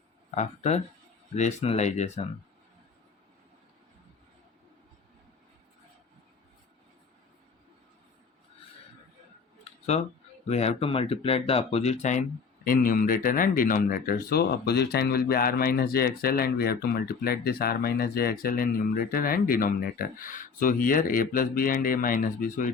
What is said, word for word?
After rationalization, so we have to multiply the opposite sign in numerator and denominator. So opposite sign will be r minus jxl, and we have to multiply this r minus jxl in numerator and denominator. So here a plus b and a minus b, so it